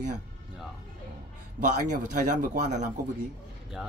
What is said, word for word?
nha. Dạ. Và anh ở thời gian vừa qua là làm công việc gì? Dạ,